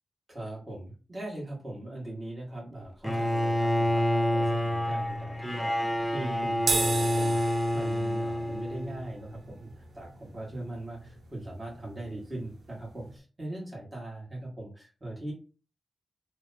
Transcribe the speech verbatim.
ครับผม ได้เลยครับผม อันตรงนี้นะครับ อ่า เข้าใจเลยครับว่า อ่า สถานการณ์ต่าง ๆ ที่ ที่คุณเจอนะครับผม มัน อ่า มันไม่ได้ง่ายนะครับผม แต่ผมก็เชื่อมั่นว่า คุณสามารถทำได้ดีขึ้นนะครับผม ในเรื่องสายตานะครับผม เอ่อ ที่